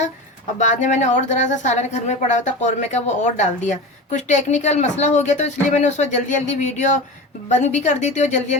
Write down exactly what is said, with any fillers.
और बाद में मैंने और ज़रा सा सालन घर में पड़ा हुआ था कौरमे का, वो और डाल दिया। कुछ टेक्निकल मसला हो गया तो इसलिए मैंने उस वक्त जल्दी जल्दी वीडियो बंद भी कर दी थी और जल्दी